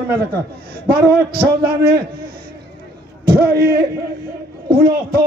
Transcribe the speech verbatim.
Barok Sozane Töyi Ulakta